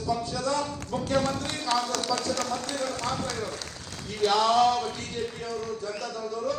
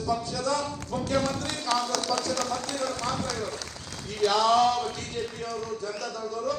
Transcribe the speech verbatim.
ಪಕ್ಷದ ಮುಖ್ಯಮಂತ್ರಿ, ಕಾಂಗ್ರೆಸ್ ಪಕ್ಷದ ಮಂತ್ರಿಗಳು ಮಾತ್ರ ಇರೋರು. ಈ ಯಾವ ಬಿಜೆಪಿ ಅವರು ಜನತಾ ದಳದವರು